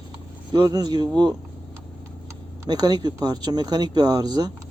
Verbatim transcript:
Gördüğünüz gibi bu mekanik bir parça, mekanik bir arıza.